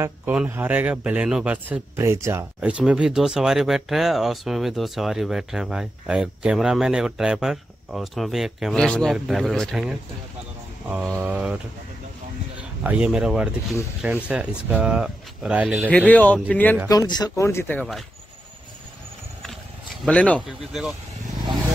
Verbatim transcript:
कौन हारेगा Baleno versus Brezza. इसमें भी दो सवारी बैठ रहे हैं और उसमें भी दो सवारी बैठ रहे हैं भाई। एक कैमरामैन एक ड्राइवर और उसमें भी एक कैमरामैन एक ड्राइवर बैठेंगे। और ये मेरा वर्दी किंग फ्रेंड्स है, इसका राय ले लेते हैं। फिर ओपिनियन कौन कौन जीतेगा भाई? बेलेनो। देखो